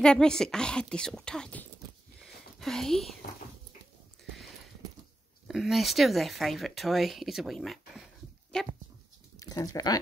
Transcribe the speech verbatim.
That makes it. I had this all tidy. Hey. And they're still their favourite toy is a Wii Mat. Yep. Sounds about right.